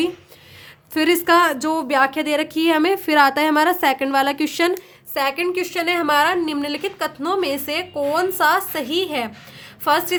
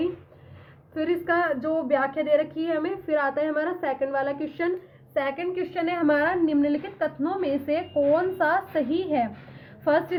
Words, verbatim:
फिर इसका जो व्याख्या दे रखी है हमें, फिर आता है हमारा सेकंड वाला क्वेश्चन। सेकंड क्वेश्चन है हमारा, निम्नलिखित कथनों में से कौन सा सही है। फर्स्ट